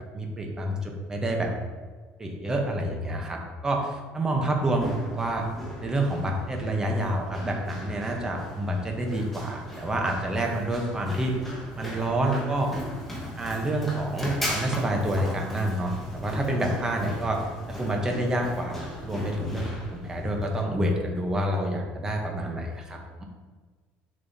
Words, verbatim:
มีปริบางจุดไม่ได้แบบปริเยอะอะไรอย่างเงี้ยครับก็ถ้ามองภาพรวมว่าในเรื่องของบัดเจตระยะยาวครับแบบนั้นเนี่ยน่าจะคุมบัดเจตได้ดีกว่าแต่ว่าอาจจะแลกมาด้วยความที่มันร้อนแล้วก็เรื่องของความไม่สบายตัวในการนั่งเนาะแต่ว่าถ้าเป็นแบบผ้าเนี่ยก็จะคุมบัดเจตได้ยากกว่ารวมไปถึงเรื่องแผลด้วยก็ต้องเวทกันดูว่าเราอยากจะได้ประมาณไหนนะครับ